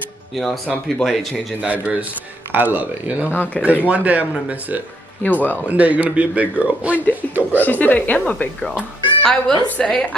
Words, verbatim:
You know, some people hate changing diapers. I love it, you know? Okay. Because one day I'm gonna miss it. You will. One day you're gonna be a big girl. One day. Don't cry. She said I am a big girl. I will say,